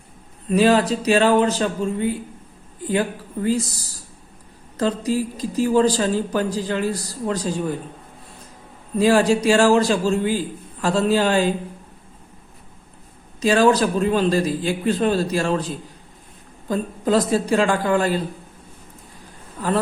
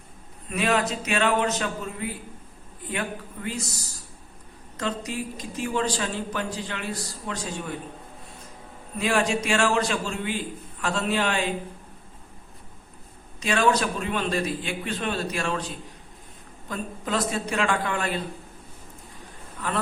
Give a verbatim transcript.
नेहाची तेरा वर्षापूर्वी एकवीस, तर ती किती वर्षांनी पंचेचाळीस वर्षाची होईल? नेहाचे तेरा वर्षापूर्वी, आता नेहा आहे तेरा वर्षापूर्वी म्हणता ती एकवीस वय होतं तेरा वर्षी, पण प्लस ते तेरा टाकावे लागेल.